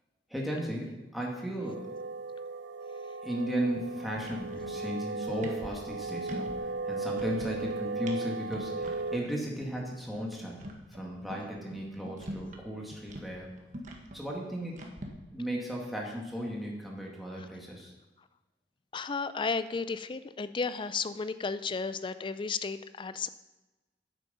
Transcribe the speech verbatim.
Hey Jansi, I feel Indian fashion is changing so fast these days, you know, and sometimes I get confused because every city has its own style, from bright ethnic clothes to cool streetwear. So, what do you think it makes our fashion so unique compared to other places? Uh, I agree, Tiffin. India has so many cultures that every state adds